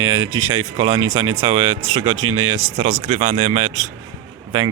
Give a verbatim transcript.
Dzisiaj w Kolonii za niecałe trzy godziny jest rozgrywany mecz